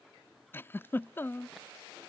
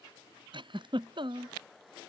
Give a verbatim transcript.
(no speech)